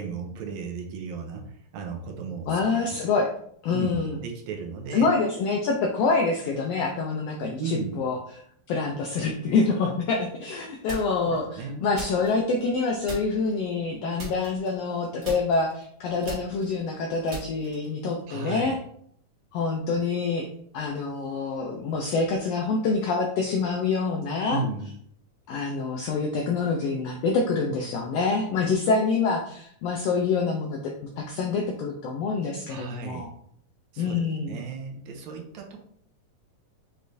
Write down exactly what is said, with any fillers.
ゲームをプレイできるような、あの、こともすでああ、すに、ごい。ううん、ん。できてるのすごいで、ですね。ちょっと怖いですけどね、頭の中にチップうん。をプラントするっていうのはね。でそうでも、すね。まあ、将来的にはそういう風にだんだんその、例えば体の不自由な方たちにとってはい。ね、ほんとにあの、もう生活がほんとに変わってしまうような、うん。あの、そういうテクノロジーが出てくるんでしょうね。ま、実際には、ま、そういうようなものでたくさん出てくると思うんですけれどはい。も。うそうですん。ね。で、そういったと